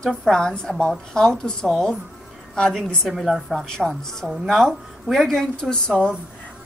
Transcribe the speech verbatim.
to Franz about how to solve adding dissimilar fractions. So now we are going to solve